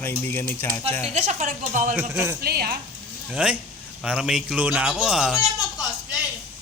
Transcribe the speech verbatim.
Kaibigan ni Chacha. Partida siya pa nagbabawal mag-cosplay, ah. Ay, para may clue na ako, ah. Gusto mo na mag-cosplay?